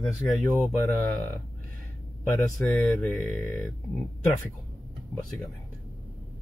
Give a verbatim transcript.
decía yo, para, para hacer eh, tráfico, básicamente.